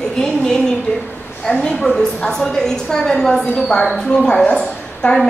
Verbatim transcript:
Again, name mutate, amnil produce. Asol the H five N one is due to bird flu virus.